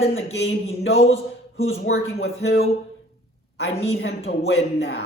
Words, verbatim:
in the game. He knows who's working with who. I need him to win now.